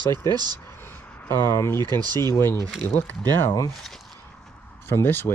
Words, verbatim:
like this. Um, you can see when you, you look down from this way,